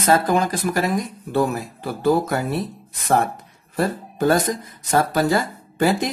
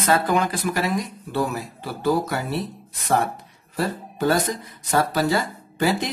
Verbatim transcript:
सात का गुणा किस में करेंगे, दो में, तो दो करनी सात, फिर प्लस सात पंजा पैंतीस,